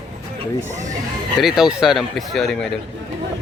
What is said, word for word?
three thousand ang presyo rin mga idol.